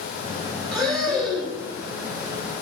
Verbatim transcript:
(no speech)